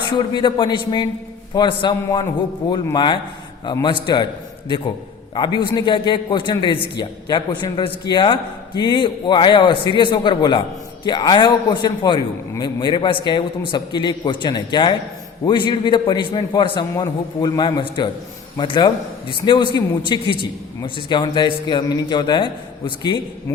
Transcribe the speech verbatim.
Should be the punishment for someone who pull my mustard. देखो अभी उसने क्या किया, क्वेश्चन रेज किया। क्या क्वेश्चन रेज किया कि वो आया और सीरियस होकर बोला कि I have a question for you, मेरे पास क्या है वो तुम सबके लिए क्वेश्चन है। क्या है, we should be the punishment for someone who pull my mustard, मतलब जिसने उसकी मूछें खींची। मूछें क्या होता है, इसका मीनिंग क्या होता है, उसकी